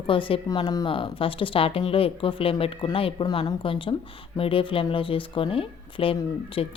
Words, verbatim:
కొద్దిసేపు మనం ఫస్ట్ స్టార్టింగ్లో ఎక్కువ ఫ్లేమ్ పెట్టుకున్నా, ఇప్పుడు మనం కొంచెం మీడియం ఫ్లేమ్లో చేసుకొని ఫ్లేమ్ చెక్